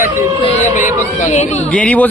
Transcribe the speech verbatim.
গেরি